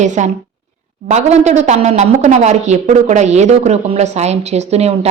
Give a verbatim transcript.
చేశాను. భగవంతుడు తనను నమ్ముకున్న వారికి ఎప్పుడూ కూడా ఏదో ఒక రూపంలో సాయం చేస్తూనే ఉంటారు.